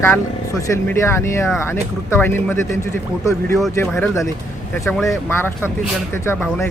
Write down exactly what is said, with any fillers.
काल social media आणि अनेक वृत्तवाहिन्यांमध्ये त्यांचे जे फोटो व्हिडिओ जे व्हायरल झाले त्याच्यामुळे महाराष्ट्रातील जनतेच्या भावना